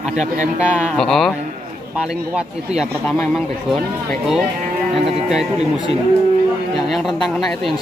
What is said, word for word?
Ada P M K, oh, oh. Yang paling kuat itu ya pertama memang pegon, P O, yang ketiga itu limusin. Yang yang rentang kena itu yang